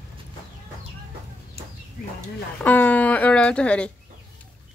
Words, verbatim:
एउटा त हेरे